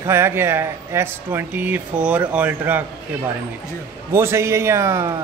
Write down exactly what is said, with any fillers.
दिखाया गया है एस ट्वेंटी फोर अल्ट्रा के बारे में, वो सही है या